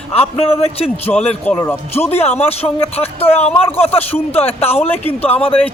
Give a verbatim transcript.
আপনারা দেখছেন জলের কলরব। যদি আমার সঙ্গে থাকতে হয়, আমার কথা শুনতে হয়, তাহলে কিন্তু আমাদের এই